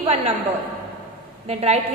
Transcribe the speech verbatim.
one number. Then write